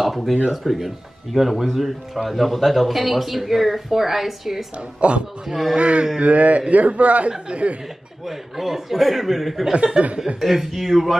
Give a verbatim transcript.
Doppelganger, that's pretty good. You got a wizard? Try double that double. Can you keep your four eyes to yourself? Oh, yeah, your four eyes, dude. Wait, whoa, wait a minute. If you run